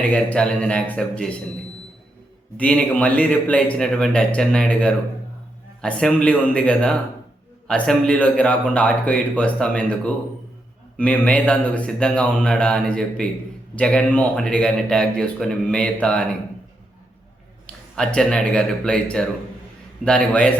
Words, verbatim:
గారి ఛాలెంజ్ని యాక్సెప్ట్ చేసింది. దీనికి మళ్ళీ రిప్లై ఇచ్చినటువంటి అచ్చెన్నాయుడు గారు, అసెంబ్లీ ఉంది కదా, అసెంబ్లీలోకి రాకుండా ఆటికో ఇటుకు వస్తాం ఎందుకు, మీ మేత అందుకు సిద్ధంగా ఉన్నాడా అని చెప్పి జగన్మోహన్ రెడ్డి గారిని ట్యాగ్ చేసుకొని మేత అని అచ్చెన్నాయుడు గారు రిప్లై ఇచ్చారు. దానికి వైఎస్ఆర్